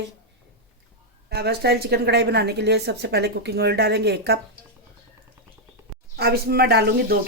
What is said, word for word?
Dhaba style chicken कढ़ाई बनाने के लिए सबसे पहले कुकिंग ऑयल डालेंगे एक कप। अब इसमें मैं डालूंगी दो